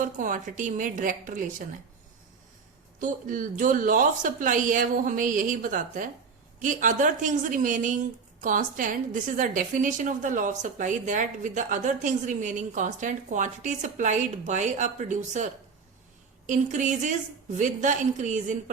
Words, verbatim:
और क्वांटिटी में direct relation है। तो जो लॉ ऑफ सप्लाई है वो हमें यही बताता है कि other things remaining constant, this is the definition of the law of supply, that with the other things remaining constant quantity supplied by a producer increases with the increase in